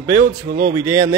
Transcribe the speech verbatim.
builds will all be down there.